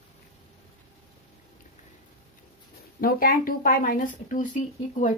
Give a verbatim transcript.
Now tan two pi minus two c equal